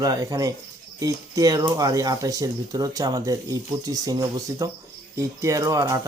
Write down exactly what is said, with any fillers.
আমরা এখানে এই তেরো আর এই আঠাশের ভিতরে হচ্ছে আমাদের এই পঁচিশ শ্রেণী অবস্থিত। এই তেরো আর আঠাশ